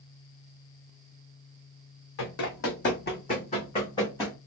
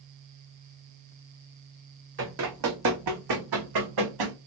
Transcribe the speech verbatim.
(no speech)